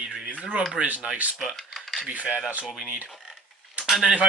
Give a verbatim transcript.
Really, the rubber is nice, but to be fair, that's all we need. And then if I